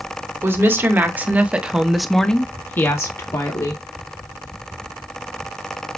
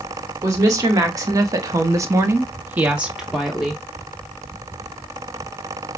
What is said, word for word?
"Was Mister Maxineff at home this morning?" he asked quietly.